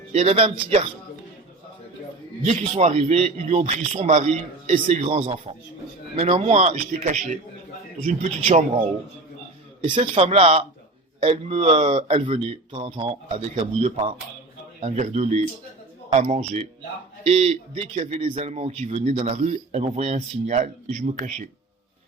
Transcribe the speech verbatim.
Il y avait un petit garçon. Dès qu'ils sont arrivés, ils lui ont pris son mari et ses grands-enfants. Maintenant, moi, j'étais caché dans une petite chambre en haut. Et cette femme-là, elle me, euh, elle venait de temps en temps avec un bout de pain, un verre de lait, à manger. Et dès qu'il y avait les Allemands qui venaient dans la rue, elle m'envoyait un signal et je me cachais.